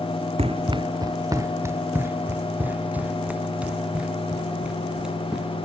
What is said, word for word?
(no speech)